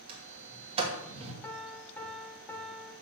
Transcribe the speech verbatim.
(no speech)